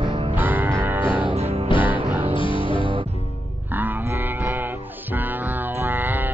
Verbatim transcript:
(no speech)